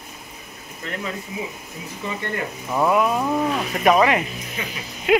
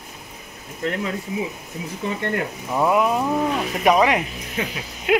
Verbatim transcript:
Kayaknya mari semut, semut suka makan dia. Oh, sedap ni.